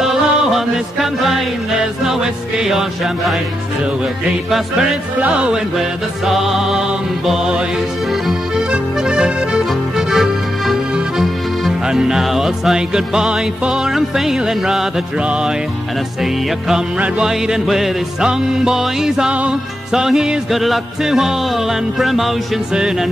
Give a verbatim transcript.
Although on this campaign there's no whiskey or champagne, still we'll keep our spirits flowing with the song, boys. And now I'll say goodbye, for I'm feeling rather dry, and I see a comrade waiting with his song, boys, oh. So here's good luck to all, and promotion soon and